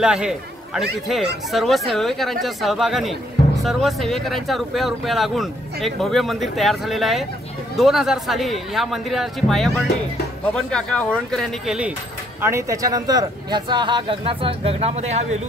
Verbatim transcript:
आहे आणि तिथे सर्व सेवेकरांच्या सहभागाने सर्व सेवेकरांच्या रुपया रुपया लागून एक भव्य मंदिर तयार झालेलं आहे। दोन हजार साली ह्या मंदिराची पायाभरणी बबन काका होळणकर यांनी केली आणि त्याच्यानंतर ह्याचा हा गगनाचा गगनामध्ये हा वेलू